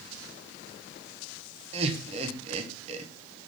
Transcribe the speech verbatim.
(no speech)